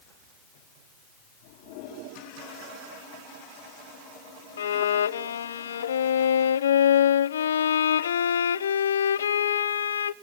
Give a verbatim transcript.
(no speech)